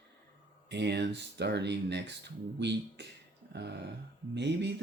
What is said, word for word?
And starting next week, uh, maybe